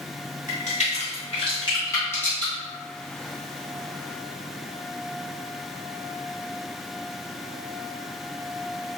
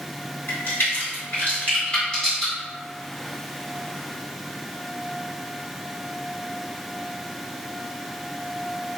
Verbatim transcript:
(no speech)